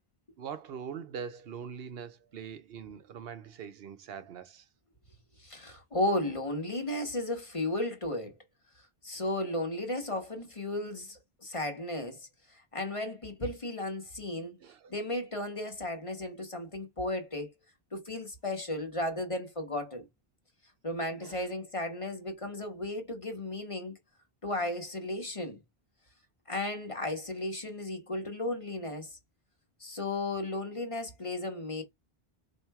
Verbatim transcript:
What role does loneliness play in romanticizing sadness? Oh, loneliness is a fuel to it. So, loneliness often fuels sadness, and when people feel unseen, they may turn their sadness into something poetic to feel special rather than forgotten. Romanticizing sadness becomes a way to give meaning to isolation, and isolation is equal to loneliness. So, loneliness plays a make.